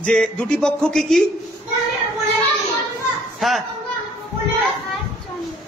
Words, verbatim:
যে দুটি পক্ষ কি কি হ্যাঁ